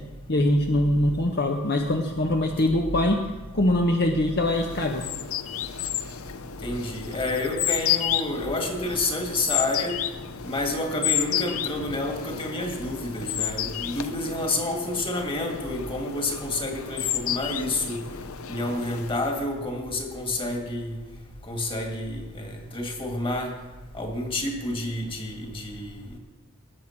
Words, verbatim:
e a gente não, não controla. Mas quando se compra uma stablecoin, como o nome já diz, ela é estável. Entendi. É, eu tenho, eu acho interessante essa área, mas eu acabei nunca entrando nela porque eu tenho minhas dúvidas, né? Dúvidas em relação ao funcionamento, em como você consegue transformar isso em algo rentável, como você consegue, consegue é, transformar algum tipo de, de, de,